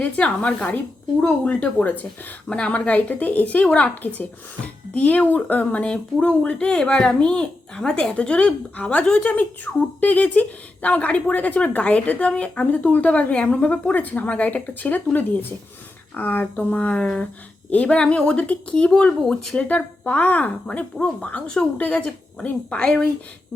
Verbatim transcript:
দিয়েছে, আমার গাড়ি পুরো উল্টে পড়েছে, মানে আমার গাড়িটাতে এসেই ওরা আটকেছে দিয়ে মানে পুরো উল্টে। এবার আমি আমাদের এত জোরে আওয়াজ হয়েছে, আমি ছুটতে গেছি, তো আমার গাড়ি পড়ে গেছে। এবার গাড়িটাতে আমি আমি তো তুলতে পারবি, এমনভাবে পড়েছে না, আমার গাড়িটা একটা ছেলে তুলে দিয়েছে। আর তোমার এইবার আমি ওদেরকে কি বলবো, ওই ছেলেটার পা মানে পুরো মাংস উঠে গেছে, মানে পায়ের ওই